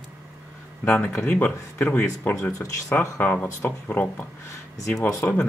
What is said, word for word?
Данный калибр впервые используется в часах Восток Европа. Из его особенностей